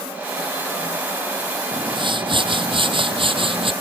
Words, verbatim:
(no speech)